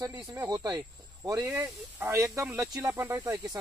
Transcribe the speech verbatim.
इसमें होता है और ये एकदम लचीलापन रहता है किसान